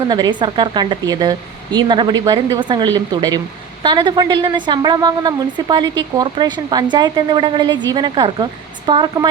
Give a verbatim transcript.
വാങ്ങുന്നവരെ സർക്കാർ കണ്ടെത്തിയത്. ഈ നടപടി വരും ദിവസങ്ങളിലും തുടരും. തനത് ഫണ്ടിൽ നിന്ന് ശമ്പളം വാങ്ങുന്ന മുനിസിപ്പാലിറ്റി, കോർപ്പറേഷൻ, പഞ്ചായത്ത് എന്നിവിടങ്ങളിലെ ജീവനക്കാർക്ക് സ്പാർക്ക്